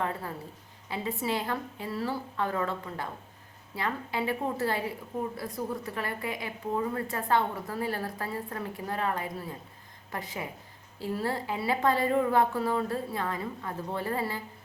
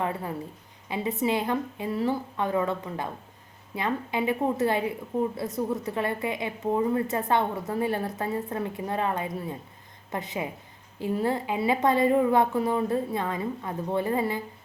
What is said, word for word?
ഒരുപാട് നന്ദി. എൻ്റെ സ്നേഹം എന്നും അവരോടൊപ്പം ഉണ്ടാവും. ഞാൻ എൻ്റെ കൂട്ടുകാരി കൂട്ട് സുഹൃത്തുക്കളെയൊക്കെ എപ്പോഴും വിളിച്ച സൗഹൃദം നിലനിർത്താൻ ഞാൻ ശ്രമിക്കുന്ന ഒരാളായിരുന്നു ഞാൻ. പക്ഷേ ഇന്ന് എന്നെ പലരും ഒഴിവാക്കുന്നതുകൊണ്ട് ഞാനും അതുപോലെ തന്നെ